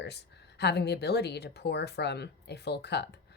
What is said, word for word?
having the ability to pour from a full cup.